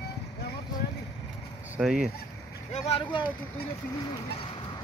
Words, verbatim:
सही है।